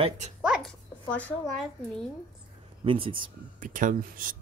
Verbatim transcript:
Right? What fossilized means? Means it's become